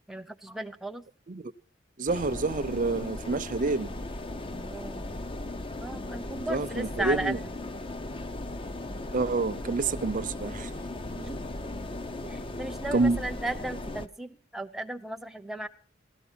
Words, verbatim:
يعني ما خدتش بالي خالص. ظهر ظهر آه، في مشهدين. اه. اه كان ظهر كومبارس في لسه على مشهدين. الاقل. اه كان لسه كومبارس بقى. انت مش ناوي كم. مثلا تقدم في تمثيل او تقدم في مسرح الجامعة؟